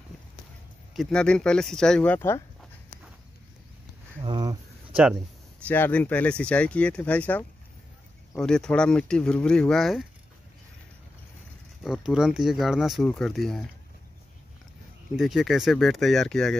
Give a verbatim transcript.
कितना दिन पहले सिंचाई हुआ था? आ, चार दिन चार दिन पहले सिंचाई किए थे भाई साहब। और ये थोड़ा मिट्टी भुरभुरी हुआ है और तुरंत ये गाड़ना शुरू कर दिए हैं। देखिए कैसे बेड तैयार किया गया।